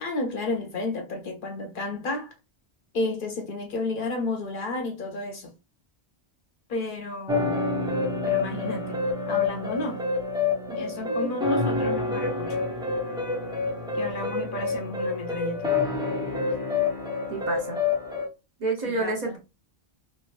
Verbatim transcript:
Ah, no, claro, es diferente, porque cuando canta, este, se tiene que obligar a modular y todo eso. Pero, pero imagínate, hablando no. Eso es como nosotros los maracuchos, que hablamos y parecemos una metralleta. Sí pasa. De hecho, Sí yo le sé, pasa.